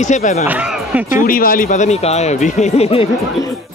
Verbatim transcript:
इसे पहना है चूड़ी वाली, पता नहीं कहाँ है अभी।